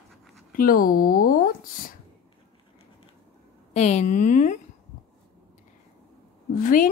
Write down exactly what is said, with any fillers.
clothes in winter.